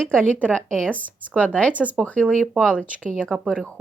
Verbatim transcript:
Велика літера С складається з похилої палички, яка переходить